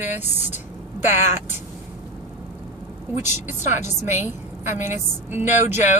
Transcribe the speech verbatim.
noticed that, which it's not just me, I mean, it's no joke.